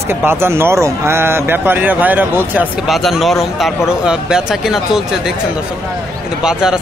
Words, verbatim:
আজকে বাজার নরম, ব্যাপারীরা ভাইরা বলছে আজকে বাজার নরম, তারপরও বেচা কেনা চলছে দেখছেন দর্শক, কিন্তু বাজার